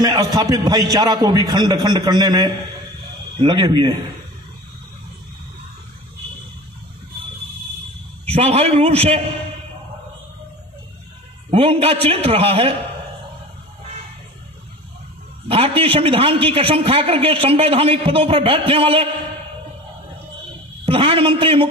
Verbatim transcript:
में स्थापित भाईचारा को भी खंड खंड करने में लगे हुए हैं। स्वाभाविक रूप से वो उनका चरित्र रहा है। भारतीय संविधान की कसम खाकर के संवैधानिक पदों पर बैठने वाले प्रधानमंत्री